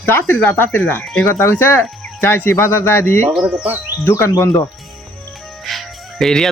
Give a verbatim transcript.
তাড়াতাড়ি যা তাড়াতাড়ি যা এই কথা হয়েছে চাইছি বাজার যায় দিয়ে দোকান বন্ধ।